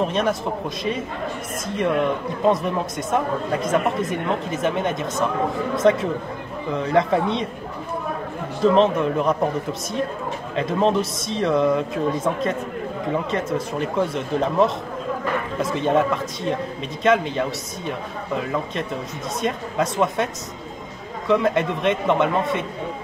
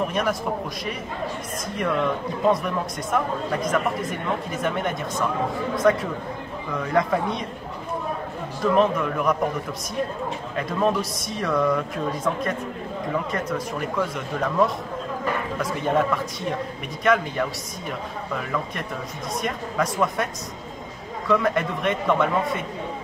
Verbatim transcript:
Rien à se reprocher si euh, ils pensent vraiment que c'est ça, bah, qu'ils apportent les éléments qui les amènent à dire ça. C'est pour ça que euh, la famille demande le rapport d'autopsie. Elle demande aussi euh, que les enquêtes, que l'enquête sur les causes de la mort, parce qu'il y a la partie médicale, mais il y a aussi euh, l'enquête judiciaire, bah, soit faite comme elle devrait être normalement faite.